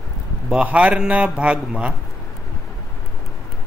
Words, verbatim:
બહારના ભાગમાં